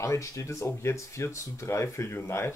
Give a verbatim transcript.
Damit steht es auch jetzt vier zu drei für United.